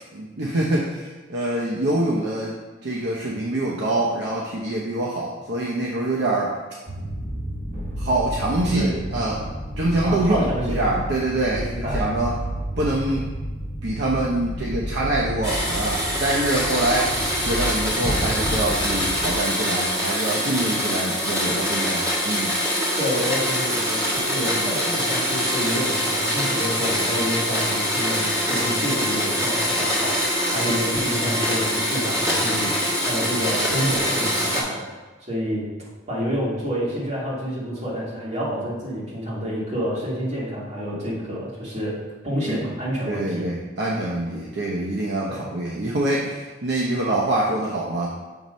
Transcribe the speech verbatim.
呃，游泳的这个水平比我高，然后体力也比我好，所以那时候有点儿好强劲啊，争强斗胜一下，对对对，想着不能比他们这个差太多啊。但是后来觉得以后还是不要去挑战困难，还是要尽力去来做这个训练。嗯。对，我也是这个的，就是有的一直的话，还有一个方法是就是自己的方法，还有一个就是像这个自然的呃这个风险是很大的，所以把游泳作为兴趣爱好其实是不错，但是也要保证自己平常的一个身心健康，还有这个就是风险嘛，安全问题。对对，安全问题这个一定要考虑，因为那句老话说得好嘛。